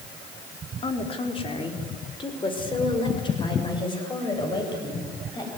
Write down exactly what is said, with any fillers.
On the contrary, Duke was so electrified by his horrid awakening that